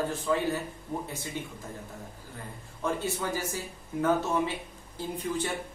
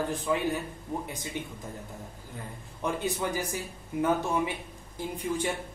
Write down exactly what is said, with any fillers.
जो सॉइल है वो एसिडिक होता जाता है और इस वजह से न तो हमें इन फ्यूचर